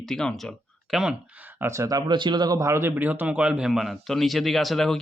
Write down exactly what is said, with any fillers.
মৃত্তিকা অঞ্চল। কেমন? আচ্ছা, তারপরে ছিল দেখো ভারতের বৃহত্তম কয়েল ভেম্বানাদ। তো নিচের দিকে আছে দেখো